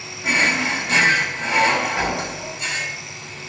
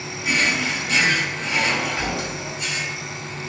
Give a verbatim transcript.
(no speech)